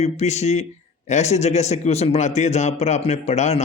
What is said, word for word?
UPSC ऐसी जगह से क्वेश्चन बनाती है जहाँ पर आपने पढ़ा ना